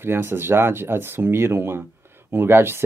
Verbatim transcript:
crianças já assumiram uma, um lugar de